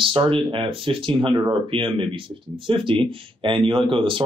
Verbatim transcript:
Start it at fifteen hundred R P M, maybe fifteen fifty, and you let go of the throttle.